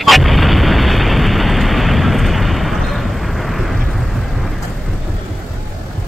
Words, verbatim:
(no speech)